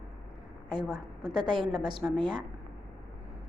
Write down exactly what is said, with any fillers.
Aywa, punta tayong labas mamaya.